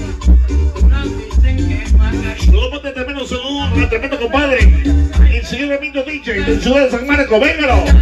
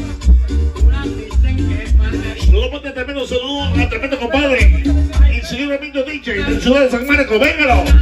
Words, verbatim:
Solamente tremendo saludo a tremendo compadre, el señor Emilio D J del ciudad de San Marcos. Véngalo.